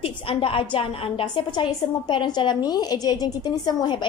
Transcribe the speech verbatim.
tips anda, ajaran anda. Saya percaya semua parents dalam ni, ejen-ejen kita ni semua hebat.